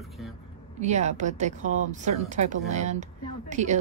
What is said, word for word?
Camp. Yeah, but they call them certain uh, type of yeah. land P